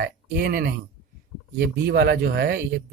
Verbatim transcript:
ए ने नहीं, ये बी वाला जो है ये